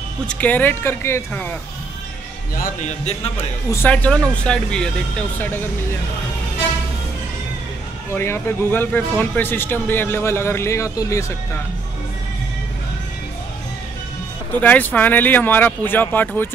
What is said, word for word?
कुछ कैरेट करके था याद नहीं, अब देखना पड़ेगा। उस साइड चलो ना, उस साइड भी है, देखते हैं उस साइड अगर मिल जाए। और यहाँ पे गूगल पे फ़ोन पे सिस्टम भी अवेलेबल, अगर लेगा तो ले सकता है। तो गाइस फाइनली हमारा पूजा पाठ हो चुका